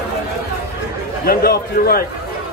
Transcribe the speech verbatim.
Young Dolph to your right.